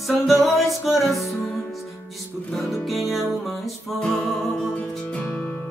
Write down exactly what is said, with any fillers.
São dois corações disputando quem é o mais forte.